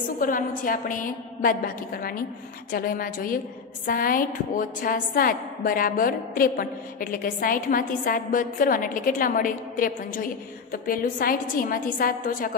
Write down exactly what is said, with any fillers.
શું કરવાનું છે? આપણે બાદબાકી કરવાની। ચાલો એમાં જોઈએ, સાઠ ઓછા સાત બરાબર ત્રેપન, એટલે કે સાઠમાંથી સાત બાદ કરવાના એટલે કેટલા મળે? ત્રેપન। જોઈએ તો પેલું સાઠ છે, એમાંથી સાત ઓછા